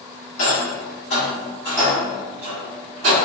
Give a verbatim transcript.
(no speech)